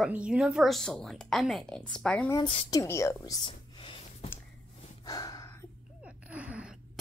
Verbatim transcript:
From Universal and Emmett and Spider-Man Studios.